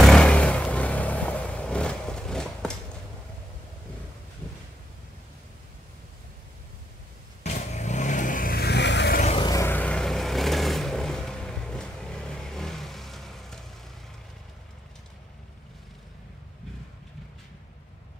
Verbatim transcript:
(no speech)